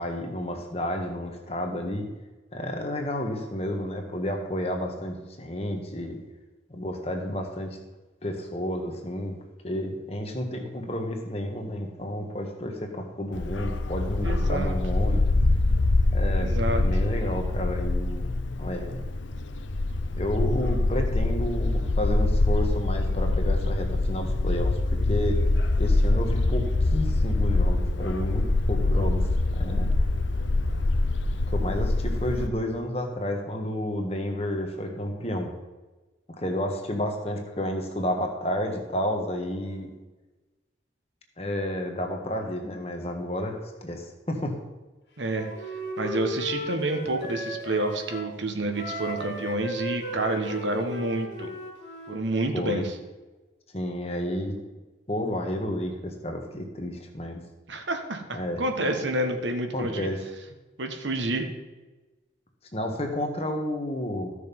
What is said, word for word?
aí numa cidade, num estado ali. É legal isso mesmo, né? Poder apoiar bastante gente, gostar de bastante pessoas, assim, porque a gente não tem compromisso nenhum, né? Então pode torcer pra todo mundo, pode não gostar de um Exato, monte. É exato. bem legal, cara. E, olha, eu pretendo fazer um esforço mais para pegar essa reta final dos playoffs, porque esse ano eu vi pouquíssimos jogos, cara, eu vi muito poucos jogos. É, o que eu mais assisti foi os de dois anos atrás, quando o Denver foi campeão. Aquele eu assisti bastante, porque eu ainda estudava à tarde e tal, aí é, dava pra ver, né? Mas agora esquece. É, mas eu assisti também um pouco desses playoffs que, o- que os Nuggets foram campeões e, cara, eles jogaram muito. Foram muito bem. Foi. Sim, aí, pô, varreram o Lakers, cara, eu fiquei triste, mas é, Acontece, né? Não tem muito pra onde, acontece. pra onde fugir. Afinal, foi contra o